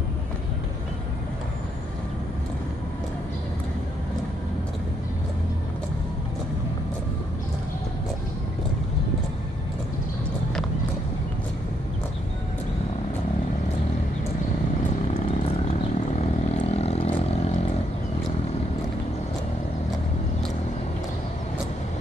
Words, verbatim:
(no speech)